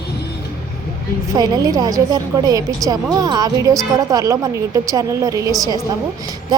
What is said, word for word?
Finally రాజు గారిని కూడా వేయించాము. ఆ వీడియోస్ కూడా త్వరలో మన యూట్యూబ్ ఛానల్లో రిలీజ్ చేస్తాము.